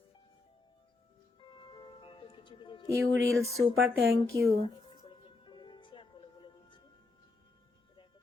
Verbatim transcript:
You reel super, thank you.